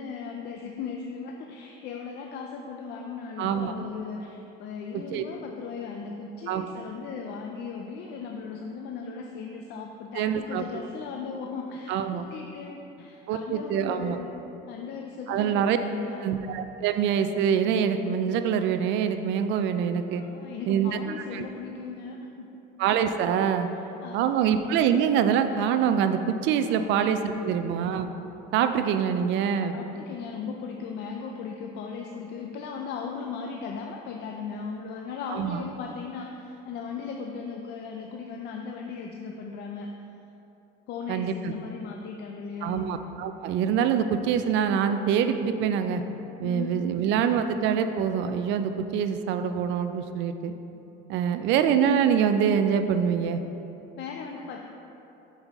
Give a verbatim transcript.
அந்த சிக்னேச்சர் தான். எவ்வளோதான் காச போட்டு வாங்குனாலும், ஆமா. அது ஒரு அ இருவது குச்சி. ரூவா, பத்து ரூவாயோ அந்த குச்சி பீஸ ஆமா. வந்து வாங்கி அப்படியே நம்மளோட சொந்த பந்தங்களோட சேர்ந்து சாப்பிட்டு, சேர்ந்து அதுக்கு கொஞ்சம் சாப்பிடுவோம். ட்ரெஸ்ல வந்து ஆமா. ஊத்திட்டு, அந்த ஊத்திட்டு ஒரு ஆமா. அந்த ஒரு சுகம் அதில இருக்கு நெறைய தெரியுமா? இந்த சேமியா ஐஸு ஏன்னா எனக்கு மஞ்ச கலர் வேணும், எனக்கு மேங்கோ வேணும் எனக்கு. ஆ எனக்கு இந்த பால் ஐஸ் கலர் ரொம்ப வேணும். பிடிக்குங்க. பால் ஐஸா? ஆமாங்க. ஆமா. இப்பலாம் எங்கேங்க அதெல்லாம் காணோங்க. அந்த குச்சி ஐஸ்ல பால் ஐஸ் இருக்கு தெரியுமா? சாப்பிட்டுருக்கீங்களா நீங்க? சாப்பிட்டுருக்கேங்க. ரொம்ப பிடிக்கும். மேங்கோ பிடிக்கும். பால் ஐஸ் பிடிக்கும். இப்பலாம் வந்து அவங்களும் மாறிட்டாங்க. டெவலப் ஆயிட்டாங்கங்க அவங்களும். அதனால அவங்களே ஆமா. வந்து பார்த்தீங்கன்னா, அந்த வண்டியில கூட்டிட்டு வந்து உட்கார அந்த கூட்டிட்டு வந்து அந்த வண்டிய வச்சு இது பண்றாங்க. கோன் ஐஸ் கண்டிப்பா. இந்த மாரி மாத்திட்டாங்க இல்லையா? ஆமா, ஆமா. இருந்தாலும் இந்த குச்சி ஐஸ்னா நான் தேடி பிடிப்பேன் நாங்க. வி வி விழான்னு வந்துட்டாலே போதும். ஐயோ! அந்த குச்சி ஐஸ் சாப்பிட போணும் அப்படின்னு சொல்லிட்டு. அ வேற என்னலாம் நீங்க வந்து என்ஜாய் பண்ணுவீங்க? வேற வந்து பாத்